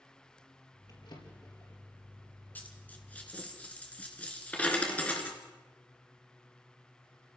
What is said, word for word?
(no speech)